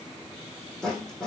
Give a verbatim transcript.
(no speech)